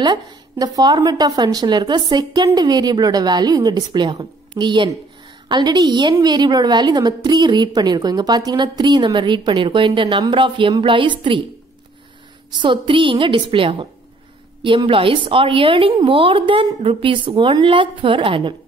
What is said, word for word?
இந்த format of ஃபங்க்ஷன்ல இருக்கிற செகண்ட் வேரியபிளோட வேல்யூ இங்க டிஸ்ப்ளே ஆகும். இங்க n ஆல்ரெடி n வேரியபிளோட வேல்யூ நம்ம த்ரீ ரீட் பண்ணிருக்கோம். இங்க பாத்தீங்கன்னா த்ரீ நம்ம ரீட் பண்ணிருக்கோம். இந்த number of employees three. So three இங்க டிஸ்ப்ளே ஆகும். எம்ப்ளாயிஸ் ஆர் ஏர்னிங் மோர் தென் rupees one lakh per annum.